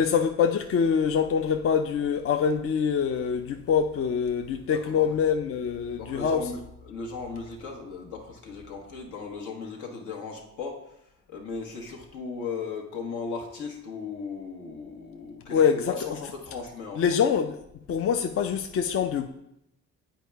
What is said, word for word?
Ça ne veut pas dire que j'entendrai pas du R and B, euh, du pop, euh, du techno même, euh, du le house. Genre, le genre musical, d'après ce que j'ai compris, dans le genre musical ne te dérange pas, mais c'est surtout euh, comment l'artiste ou... Ouais, exactement. Les gens, pour moi, c'est pas juste question de